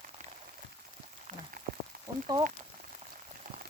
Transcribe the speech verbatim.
ฝนตก